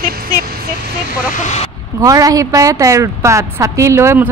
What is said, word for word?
চিপ চিপ চিপ চিপ বৰষুণ ঘৰ আহি পায় তাইৰ উৎপাত ছাতি লৈ